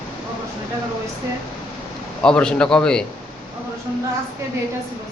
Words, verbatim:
অপারেশনটা কবে? অপারেশনটা আজকে ডেট আছে।